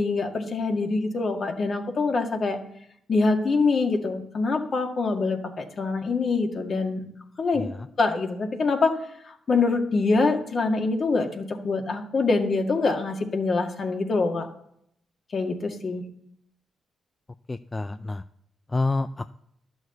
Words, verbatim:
nggak percaya diri gitu loh, Kak, dan aku tuh ngerasa kayak dihakimi gitu, "Kenapa aku nggak boleh pakai celana ini?" Gitu, dan aku kan lagi Iya. suka gitu, tapi kenapa menurut dia celana ini tuh nggak cocok buat aku dan dia tuh nggak ngasih penjelasan gitu loh, Kak. Kayak gitu sih. Oke, Kak. Nah, eee, ak